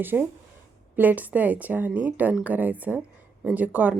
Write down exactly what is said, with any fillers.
असे प्लेट्स द्यायच्या आणि टर्न करायचं म्हणजे कॉर्नर